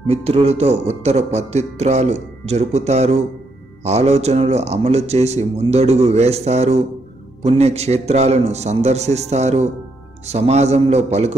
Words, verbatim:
మిత్రులతో ఉత్తర ప్రత్యుత్తరాలు జరుపుతారు. ఆలోచనలు అమలు చేసి ముందడుగు వేస్తారు. పుణ్యక్షేత్రాలను సందర్శిస్తారు. సమాజంలో పలుకు